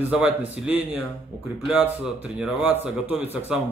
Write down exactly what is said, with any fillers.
мобилизовать население, укрепляться, тренироваться, готовиться к самым